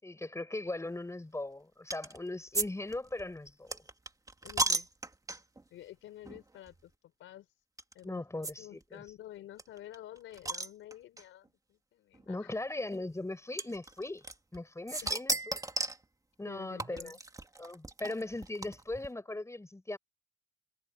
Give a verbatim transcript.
Y yo creo que igual uno no es bobo. O sea, uno es ingenuo, pero no es bobo. Ujú. Sí, ¿qué nervios para tus papás No, estar pobrecitos. buscando y no saber a dónde, a dónde ir ni a dónde fuiste ni No, nada? claro, ya no, yo me fui, me fui, me fui, me fui, me fui. No, tenaz. No. Pero me sentí, después yo me acuerdo que yo me sentía